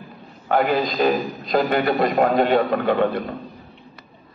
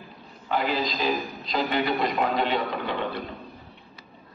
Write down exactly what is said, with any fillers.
আগে এসে শহীদ পুষ্পাঞ্জলি অর্পণ করার জন্য।